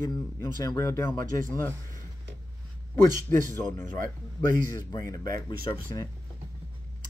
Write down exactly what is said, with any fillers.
getting, you know what I'm saying, railed down by Jason Love. Which, this is old news, right? But he's just bringing it back, resurfacing it.